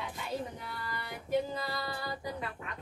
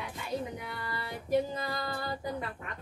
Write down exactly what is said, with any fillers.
Tại mình uh, chân uh, tin bằng Phật.